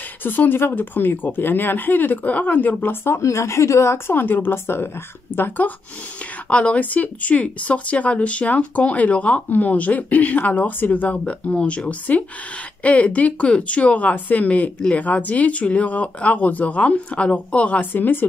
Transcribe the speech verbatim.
سو سون دي فيرب دو بروميير جروب، يعني غنحيدو داك او ار غنديرو بلاصه، غنحيدو او اكسون غنديرو بلاصه او ار. داكوغ. Alors ici tu sortiras le chien quand elle aura mangé. Alors c'est le verbe manger aussi. Et dès que tu auras sémé les radis, tu les arroseras. Alors aura sémé c'est